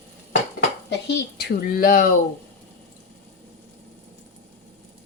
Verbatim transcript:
the heat to low.